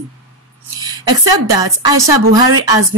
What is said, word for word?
Except that Aisha Buhari has been